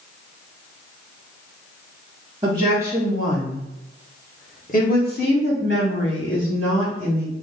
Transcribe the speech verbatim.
Objection one. It would seem that memory is not in the